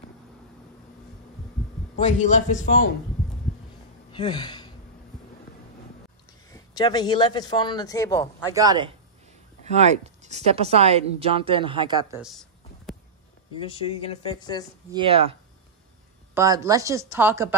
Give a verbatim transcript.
Wait, he left his phone. Jeffy, he left his phone on the table. I got it. All right, step aside, Jonathan. I got this. You gonna sure you're gonna fix this? Yeah. But let's just talk about